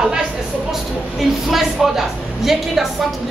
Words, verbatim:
Our lives are supposed to influence others.